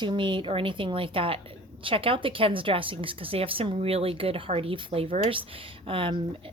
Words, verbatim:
meat or anything like that, check out the Ken's dressings because they have some really good hearty flavors. Um,